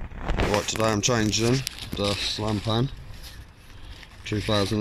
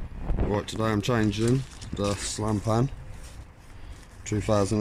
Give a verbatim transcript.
Right, today I'm changing the slam pan two thousand